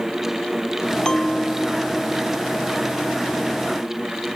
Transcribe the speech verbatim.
(no speech)